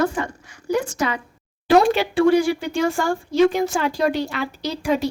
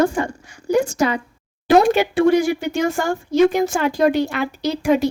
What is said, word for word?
yourself. Let's start. Don't get too rigid with yourself. You can start your day at eight thirty